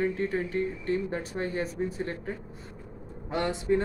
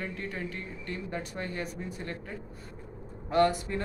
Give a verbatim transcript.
twenty twenty team. That's why he has been selected. Uh, spinner